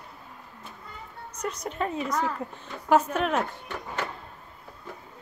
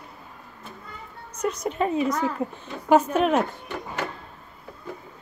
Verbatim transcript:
Sür sür her yeri sür. Bastırarak.